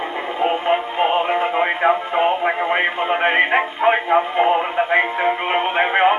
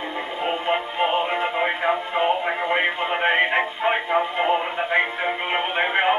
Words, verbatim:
Home once more, and the toy shop store, pack away for the day. Next toy shop door, and the paint and glue, they'll be on